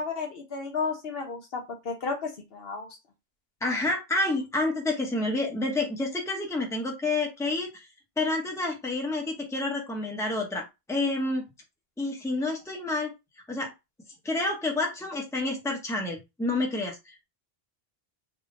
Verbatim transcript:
a ver y te digo si me gusta, porque creo que sí que me va a gustar. Ajá, ay, antes de que se me olvide, vete, ya estoy casi que me tengo que, que ir, pero antes de despedirme de ti te quiero recomendar otra. Em, y si no estoy mal, o sea, creo que Watson está en Star Channel, no me creas.